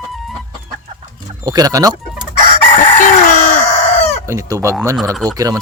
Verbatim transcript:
Okay ra ka, Nok? Okay ra. Ay, nitubag man, murag okay ra man